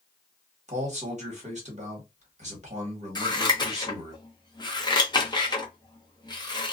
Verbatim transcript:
Tall soldier faced about as upon relentless pursuer.